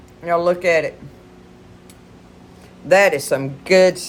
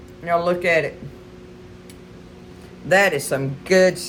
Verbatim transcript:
Now look at it. That is some good